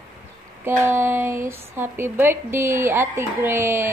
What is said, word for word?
Guys, happy birthday, Ate Grace!